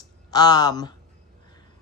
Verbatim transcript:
Um,